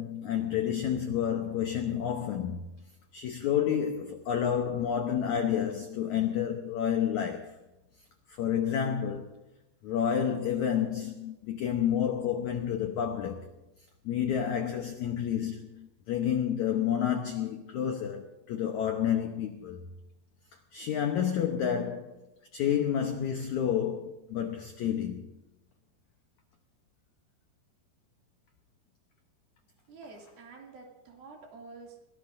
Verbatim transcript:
and traditions were questioned often. She slowly allowed modern ideas to enter royal life. For example, royal events became more open to the public. Media access increased, bringing the monarchy closer to the ordinary people. She understood that change must be slow but steady. Yes, and the thought was